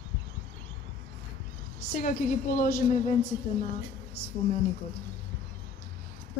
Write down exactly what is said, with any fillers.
Сега ќе ги положиме венците на споменикот.